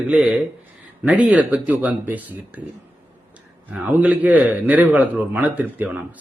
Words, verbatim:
நடிகளை பத்தி உட்கார்ந்து பேசிக்கிட்டு அவங்களுக்கே நிறைவு காலத்தில் ஒரு மன திருப்தி வேணாம்.